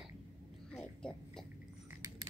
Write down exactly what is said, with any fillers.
はい、できた。